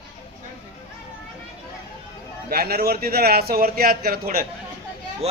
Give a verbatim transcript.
Banner वरती जरा असं वरती हात करा थोडं.